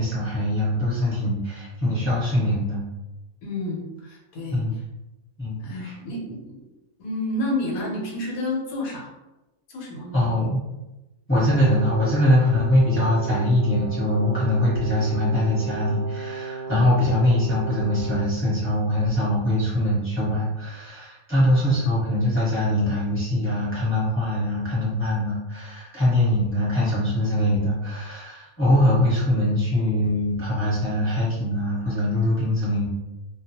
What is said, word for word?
小孩一样，都是挺挺需要睡眠的。嗯，对，嗯嗯。哎，你嗯，那你呢？你平时都做啥？做什么？哦，我这个人啊，我这个人可能会比较宅一点，就我可能会比较喜欢待在家里，然后比较内向，不怎么喜欢社交，我很少会出门去玩，大多数时候可能就在家里打游戏呀、看漫画呀、看动漫啊、看电影啊、看小说之类的，偶尔会出门去爬爬山、hiking 啊，或者溜溜冰之类的。